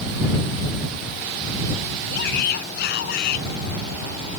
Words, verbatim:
(no speech)